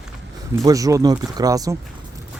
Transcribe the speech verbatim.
без жодного підкрасу.